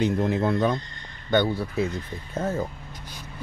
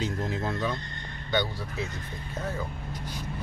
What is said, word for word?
Indulni gondolom. Behúzott kézifékkel, jó?